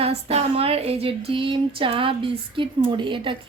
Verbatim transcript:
নাস্তা আমার এই যে ডিম, চা, বিস্কিট, মুড়ি, এটা